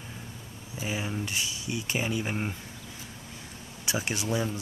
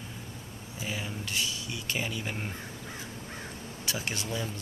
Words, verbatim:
and he can't even tuck his limbs.